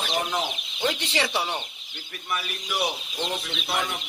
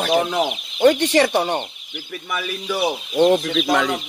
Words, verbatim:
Tono. Oh, itu share Tono. Bibit Malindo. Oh, bibit Malindo.